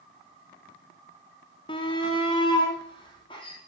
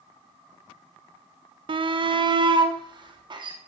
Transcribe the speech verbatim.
(no speech)